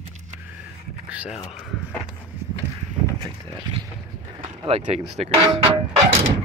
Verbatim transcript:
Excel. Take that. I like taking stickers.